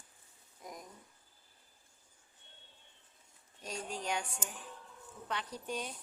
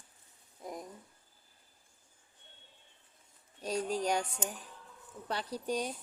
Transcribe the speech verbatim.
এইদিকে আছে পাখিতে